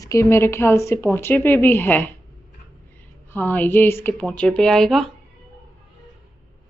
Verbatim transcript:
इसके मेरे ख्याल से पोंचे पे भी है। हाँ, ये इसके पोंचे पे आएगा।